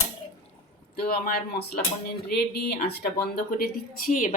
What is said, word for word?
তো আমার মশলা পনির রেডি, আঁচটা বন্ধ করে দিচ্ছি। এবার